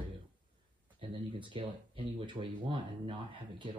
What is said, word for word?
And then you can scale it any which way you want and not have it get